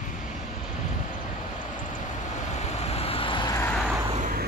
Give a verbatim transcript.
(no speech)